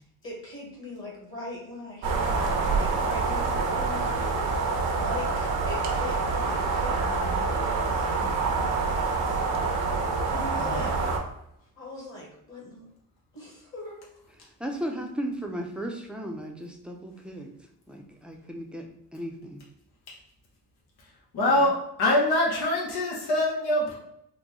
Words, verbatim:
it picked me like right when I hit like it hit. I was like, what? That's what happened for my first round. I just double picked. Like I couldn't get anything. Well, I'm not trying to send you